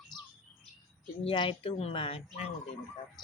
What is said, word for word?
คุณยายตุ้มมานั่งดื่มกาแฟ